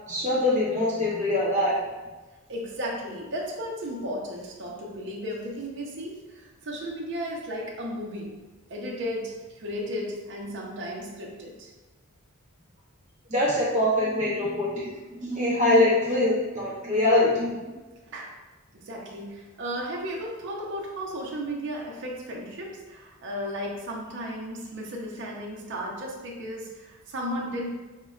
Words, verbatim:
struggle most every life. Exactly. That's why it's important not to believe everything we see. Social media is like a movie, edited, curated, and sometimes scripted. That's a perfect way to put it. A highlight reel, not reality. Exactly. Uh, have you ever thought about how social media affects friendships? Uh, like sometimes misunderstandings start just because someone didn't